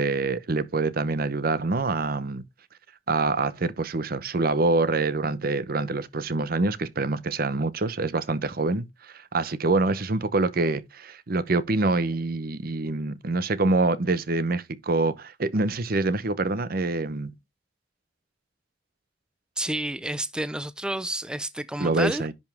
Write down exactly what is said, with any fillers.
eh, le puede también ayudar, ¿no? a, a hacer pues, su, su labor eh, durante, durante los próximos años, que esperemos que sean muchos. Es bastante joven. Así que bueno, eso es un poco lo que, lo que opino y, y no sé cómo desde México, eh, no sé si desde México, perdona. Eh, Sí, este, nosotros, este, como ¿Lo veis tal, ahí?